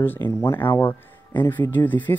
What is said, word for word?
in one hour, and if you do the fifty